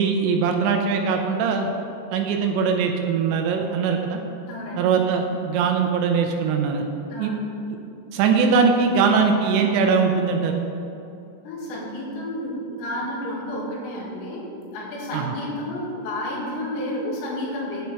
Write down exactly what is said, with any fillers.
ఈ ఈ భరతనాట్యమే కాకుండా సంగీతం కూడా నేర్చుకున్నారు అన్నారు కదా! అవునండి. తర్వాత గానం కూడా నేర్చుకున్నానన్నారు. ఈ అవును. సంగీతానికి, గానానికి ఏం తేడా ఉంటుందంటారు? ఆ! సంగీతం, గానం రెండు ఒకటే అండి. అంటే ఆహా! సంగీతం, వాయిద్యం వేరు, సంగీతం వేరు.